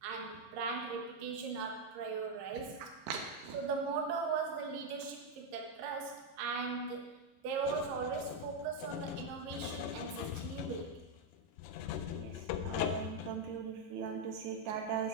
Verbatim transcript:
and brand reputation are prioritized. So the motto was the leadership with the trust, and they was always focused on the innovation and sustainability. Yes, uh, in conclude, if we want to say Tata